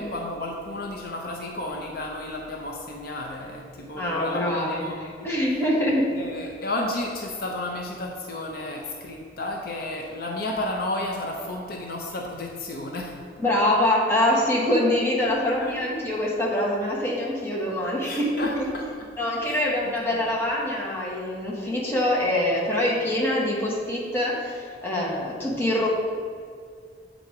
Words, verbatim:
Quando qualcuno dice una frase iconica, noi l'andiamo a segnare, è tipo Ah, bravi. E, e oggi c'è stata una mia citazione scritta che la mia paranoia sarà fonte di nostra protezione. Brava, ah sì, condivido, la farò mia anch'io questa frase, me la segno anch'io domani. No, anche noi abbiamo una bella lavagna in ufficio, e- però è piena di post-it, eh, tutti in